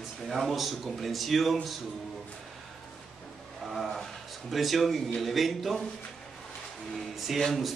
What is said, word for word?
Esperamos su comprensión, su, uh, su comprensión en el evento. Eh, sean